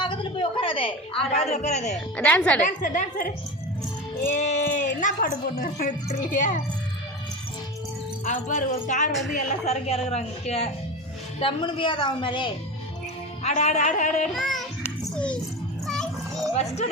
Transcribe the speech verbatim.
dance ஆடு dance dance ஆடு ஏ என்ன பாட்டு போடுறாங்க தெரியலையா அவன் பாரு ஒரு கார் வந்து எல்லாம் சரக்கு இறக்குறாங்க கீழே தம்முன்னு போயாத அவன் மேலே ஆடு ஆடு ஆடு ஆடு ஆடு ஃபஸ்ட்டு